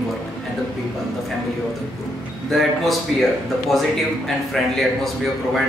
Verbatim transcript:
and the people, the family of the group. The atmosphere, the positive and friendly atmosphere provided